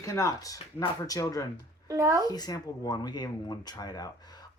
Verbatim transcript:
cannot. Not for children. No? He sampled one. We gave him one to try it out.